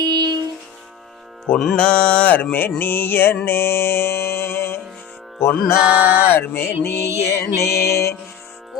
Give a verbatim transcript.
பொன்னார் மெனியனே பொன்னார் மெனியனே